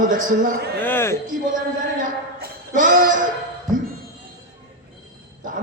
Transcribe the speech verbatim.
দেখছেন না কি বলে আমি জানি না